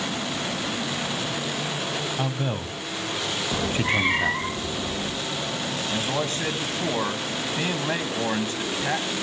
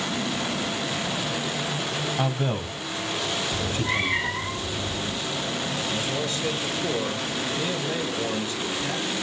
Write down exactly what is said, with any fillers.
I'll go. She told me that. As I said before, being Leghorns,